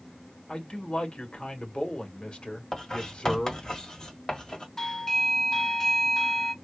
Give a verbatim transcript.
"I do like your kind of bowling, mister," he observed.